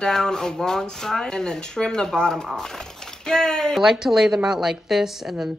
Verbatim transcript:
down alongside and then trim the bottom off. Yay! I like to lay them out like this and then